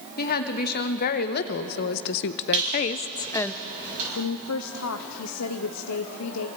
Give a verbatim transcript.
He had to be shown very little so as to suit their tastes, and... When we first talked, he said he would stay three days.